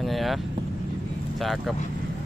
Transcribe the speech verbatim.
ya, cakep.